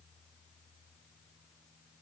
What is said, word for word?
(no speech)